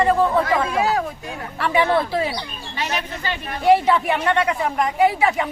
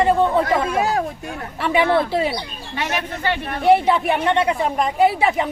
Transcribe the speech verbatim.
আমরা এই দাবি আপনাদের কাছে আমরা এই দাবি